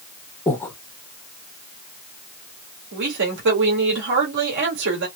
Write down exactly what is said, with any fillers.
Oh. We think that we need hardly answer that.